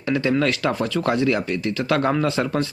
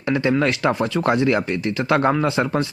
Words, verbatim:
અને તેમના સ્ટાફ અચૂક હાજરી આપી હતી તથા ગામના સરપંચ